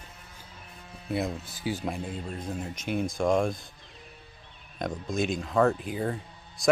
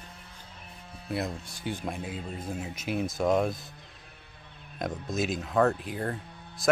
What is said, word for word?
We have, excuse my neighbors and their chainsaws. I have a bleeding heart here.